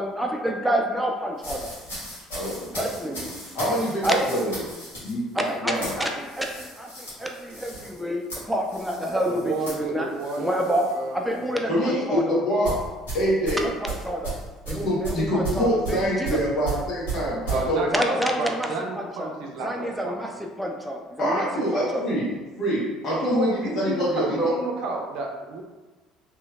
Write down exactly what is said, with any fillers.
I think the guys now punch harder. Oh. Personally. I don't even I think, I, I, I, think every, I think every heavyweight, apart from like the Herlovich and that, and whatever, I think all of them punch harder. The bar ain't there. Punch harder. You can talk Zane there, but at the same time, Zane is a massive puncher. I feel like free, free. I feel when you get Zane, you know, look out that.